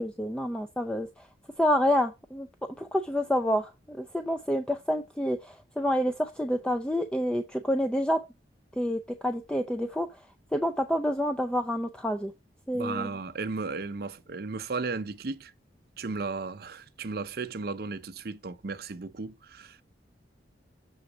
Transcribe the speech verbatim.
Je disais, non, non, ça veut, ça sert à rien. P- Pourquoi tu veux savoir? C'est bon, c'est une personne qui, c'est bon, elle est sortie de ta vie et tu connais déjà tes, tes qualités et tes défauts. C'est bon, t'as pas besoin d'avoir un autre avis. C'est, Bah, elle me, elle m'a, elle me fallait un déclic. Tu me l'as, tu me l'as fait, tu me l'as donné tout de suite, donc merci beaucoup.